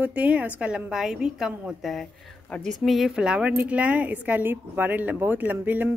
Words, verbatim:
होते हैं, उसका लंबाई भी कम होता है। और जिसमें ये फ्लावर निकला है इसका लीफ बड़े बहुत लंबे लंबे